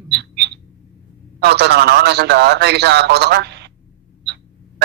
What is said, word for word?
Oh, ito naman ako. Nang sandaan. May isa po ito ka?